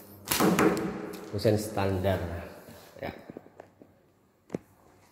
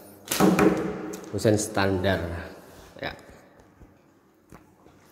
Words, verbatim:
kusen standar ya.